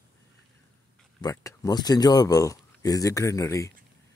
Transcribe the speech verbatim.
But most enjoyable is the greenery.